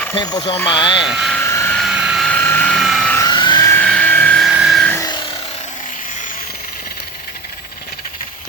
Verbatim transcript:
Temple's on my ass.